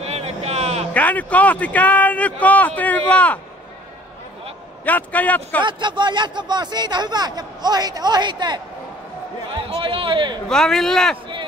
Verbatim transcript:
Käänny kohti, käänny kohti, hyvä! Jatka, jatka! Jatka vaan, jatka vaan, siitä hyvä! Ja ohite, ohite! Hyvä Ville!